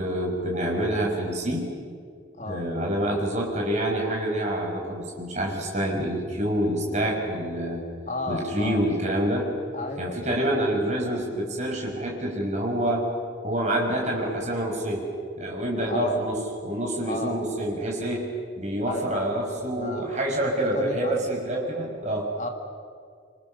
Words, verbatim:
بنعملها في السي. اه آه، على ما أتذكر يعني حاجة ليها علاقة، بس مش عارف اسمها، الكيو والستاك اه والتري اه والكلام ده. كان ايوه في تقريبا الجوريزمز بتسيرش في حتة اللي هو هو معاه الداتا بيروح قاسمها نصين، آه، ويبدأ يدور في اه النص، والنص بيقسمه اه نصين بحيث إيه بيوفر ايوه على نفسه اه حاجة شبه كده، هي بس بس يتقال كده اه.